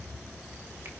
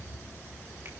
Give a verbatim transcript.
(no speech)